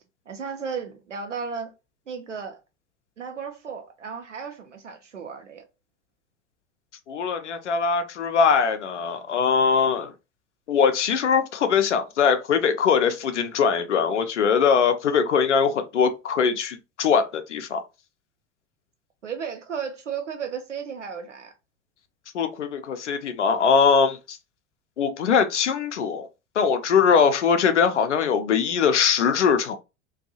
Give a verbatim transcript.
哎，上次聊到了那个 Niagara Fall，然后还有什么想去玩的呀？除了尼亚加拉之外呢，呃，我其实特别想在魁北克这附近转一转。我觉得魁北克应该有很多可以去转的地方。魁北克除了魁北克 City 还有啥呀？除了魁北克 City 吗？嗯，我不太清楚，但我知道说这边好像有唯一的石制城。